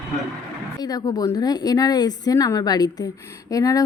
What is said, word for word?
এই দেখো বন্ধুরা, এনারা এসছেন আমার বাড়িতে। এনারা